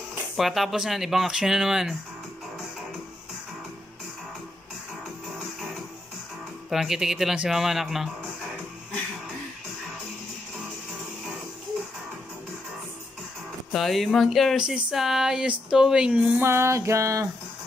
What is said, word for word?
Pagkatapos na, ibang action na naman. Parang kita-kita lang si mama, anak, no? Tayo mag-exercise tuwing umaga.